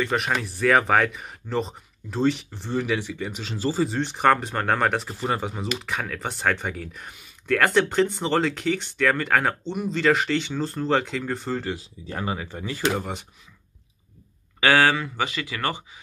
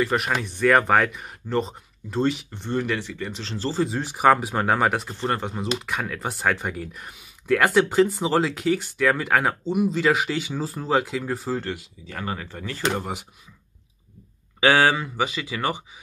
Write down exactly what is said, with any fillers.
wahrscheinlich sehr weit noch durchwühlen, denn es gibt inzwischen so viel Süßkram, bis man dann mal das gefunden hat, was man sucht, kann etwas Zeit vergehen. Der erste Prinzenrolle-Keks, der mit einer unwiderstehlichen Nuss-Nougat-Creme gefüllt ist. Die anderen etwa nicht, oder was? Ähm, was steht hier noch?